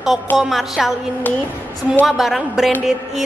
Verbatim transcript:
Toko Marshall ini semua barang branded